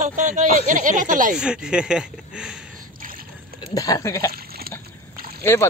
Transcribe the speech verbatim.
enak-enak selai. Dah enggak. Eh, Pak.